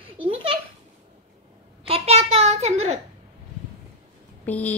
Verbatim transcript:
Ini kan happy atau cemberut? P.